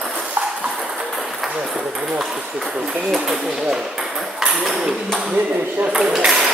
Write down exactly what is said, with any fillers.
двенадцать секунд. Конечно, сыграю. Нет, сейчас сыграю.